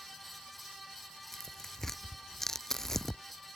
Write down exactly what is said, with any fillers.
(no speech)